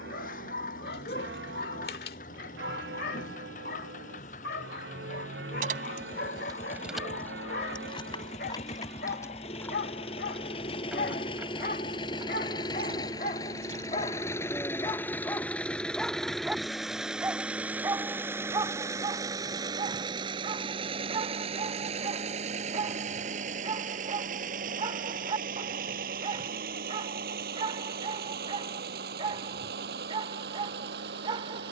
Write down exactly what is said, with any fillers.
(no speech)